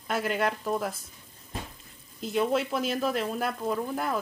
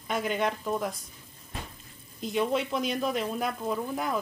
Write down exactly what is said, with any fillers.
agregar todas. Y yo voy poniendo de una por una.